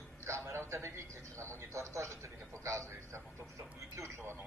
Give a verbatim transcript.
Камера в тебе не виключена, монітор теж тобі не показується, бо то все буде включено.